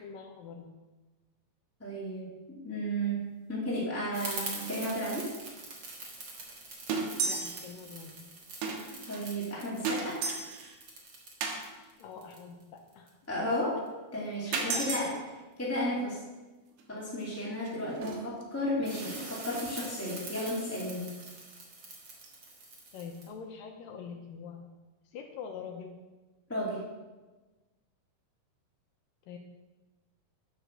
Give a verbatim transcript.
Gimana kabarnya? طيب مم، ممكن يبقى كريم عبد العزيز. لا مش كريم عبد العزيز. طيب أحمد السقا. اه أحمد السقا. أهو تمام ماشي كده كده أنا فزت. خلاص ماشي أنا دلوقتي هفكر ماشي فكرت في شخصية يلا اسألني. طيب أول حاجة هقول لك هو ست ولا راجل؟ راجل. طيب